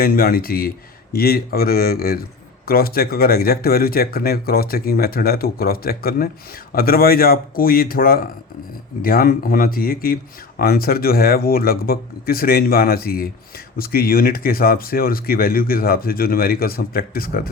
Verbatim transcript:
Range में आनी चाहिए। ये अगर क्रॉस चेक अगर एग्जैक्ट वैल्यू चेक करने का क्रॉस चेकिंग मेथड है तो क्रॉस चेक करना है। अदरवाइज आपको ये थोड़ा ध्यान होना चाहिए कि आंसर जो है वो लगभग किस रेंज में आना चाहिए, उसकी यूनिट के हिसाब से और उसकी वैल्यू के हिसाब से जो न्यूमेरिकल्स हम प्रैक्टिस करते हैं।